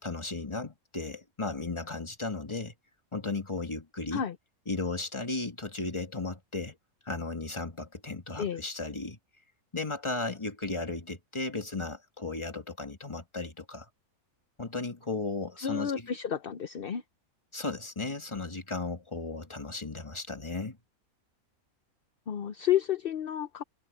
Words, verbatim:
楽しいなって、まあ、みんな感じたので、本当にこうゆっくりはい。移動したり、途中で泊まって、あの、に、さんぱくテントええ。泊したり、で、またゆっくり歩いてって、別なこう宿とかに泊まったりとか、本当にこう、ずそのじーっと一緒だったんですね。そうですね、その時間をこう楽しんでましたね。ああ、スイス人のカ